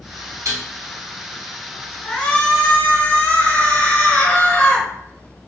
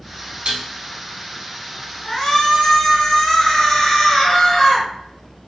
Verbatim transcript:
(no speech)